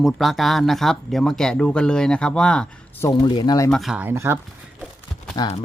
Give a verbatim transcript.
สมุทรปราการนะครับเดี๋ยวมาแกะดูกันเลยนะครับว่าส่งเหรียญอะไรมาขายนะครับอ่า